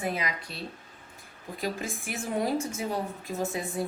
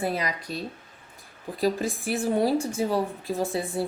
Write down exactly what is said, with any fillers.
desenhar aqui, porque eu preciso muito desenvolver, que vocês